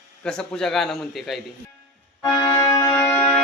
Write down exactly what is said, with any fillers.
कसं पूजा गाणं म्हणते काय ते.